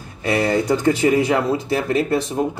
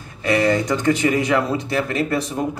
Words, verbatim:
É, tanto que eu tirei já há muito tempo e nem penso voltar.